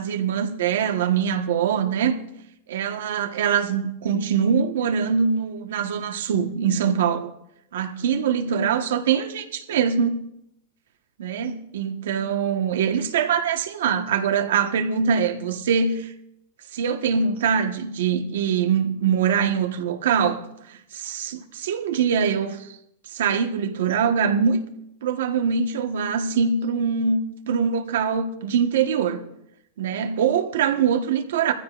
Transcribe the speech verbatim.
as irmãs dela, minha avó, né? Ela, elas continuam morando no, na Zona Sul, em São Paulo. Aqui no litoral só tem a gente mesmo, né? Então, eles permanecem lá. Agora, a pergunta é, você, se eu tenho vontade de ir morar em outro local, se, se um dia eu sair do litoral, muito provavelmente eu vá, assim, para um, para um local de interior, né? Ou para um outro litoral.